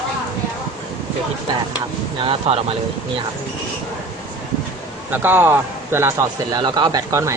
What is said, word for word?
เจอพิษแตกครับแล้วถอดออกมาเลยนี่ครับแล้วก็เวลาถอดเสร็จแล้วเราก็เอาแบตก้อนใหม่